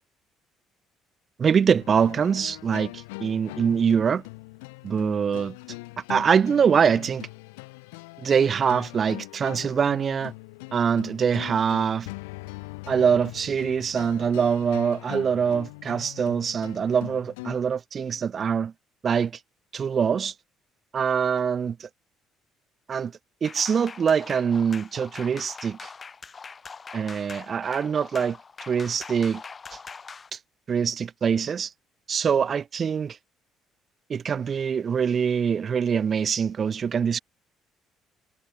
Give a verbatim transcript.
Maybe the Balkans, like in in Europe, but I, I don't know why. I think they have like Transylvania, and they have a lot of cities and a lot of, a lot of castles and a lot of a lot of things that are like too lost, and and it's not like an too touristic, uh, are are not like touristic touristic places. So I think it can be really really amazing because you can